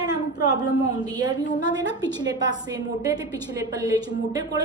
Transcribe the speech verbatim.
ਭੈਣਾਂ ਨੂੰ ਪ੍ਰੋਬਲਮ ਆਉਂਦੀ ਹੈ ਵੀ ਉਹਨਾਂ ਦੇ ਨਾ ਪਿਛਲੇ ਪਾਸੇ ਮੋਢੇ ਤੇ ਪਿਛਲੇ ਪੱਲੇ 'ਚ ਮੋਢੇ ਕੋਲ